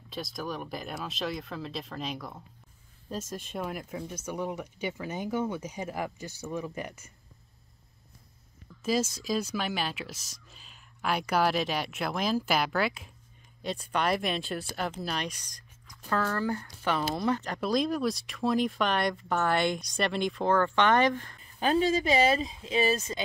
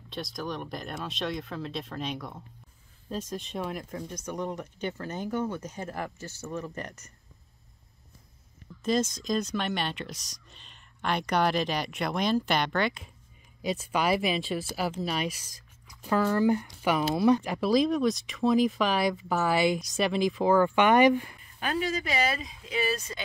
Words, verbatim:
just a little bit, and I'll show you from a different angle. This is showing it from just a little different angle with the head up just a little bit. This is my mattress. I got it at Joann Fabric. It's five inches of nice firm foam. I believe it was twenty-five by seventy-four or five. Under the bed is